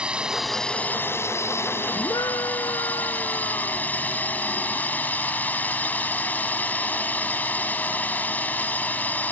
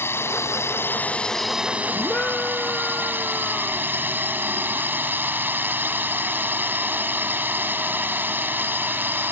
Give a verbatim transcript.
(no speech)